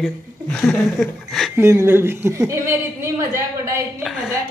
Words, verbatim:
नींद में भी। ये मेरी इतनी मजाक उड़ाई, इतनी मजाक